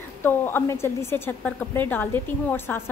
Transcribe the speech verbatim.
तो अब मैं जल्दी से छत पर कपड़े डाल देती हूँ और साथ साथ